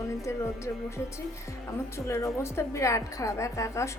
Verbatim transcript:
নিচে রোদ্রে বসেছি। আমার চুলের অবস্থা বিরাট খারাপ, একা একা